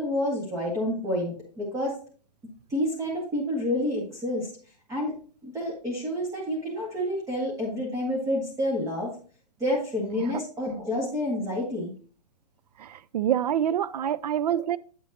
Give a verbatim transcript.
was right on point, because these kind of people really exist. And the issue is that you cannot really tell every time if it's their love, their friendliness, or just their anxiety. Yeah, you know, I, I was like